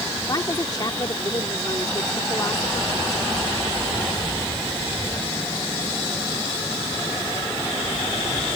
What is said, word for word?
Life is a chaplet of little rhymes which the philosopher calls.